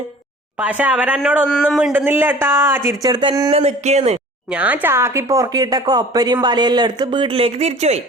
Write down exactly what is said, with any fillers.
പക്ഷെ അവരെന്നോടൊന്നും മിണ്ടുന്നില്ല ഏട്ടാ, ചിരിച്ചെടുത്ത് തന്നെ നിൽക്കേന്ന്. ഞാൻ ചാക്കി പൊറക്കിയിട്ടൊക്കെ ഒപ്പരിയും വലയെല്ലാം എടുത്ത് വീട്ടിലേക്ക് തിരിച്ചുപോയി.